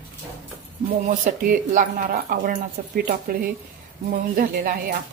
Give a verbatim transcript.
मोमोसाठी लागणारा आवरणाचं पीठ आपलं हे मळून झालेलं आहे.